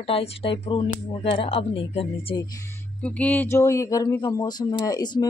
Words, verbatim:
कटाई छटाई प्रूनिंग वगैरह अब नहीं करनी चाहिए, क्योंकि जो ये गर्मी का मौसम है इसमें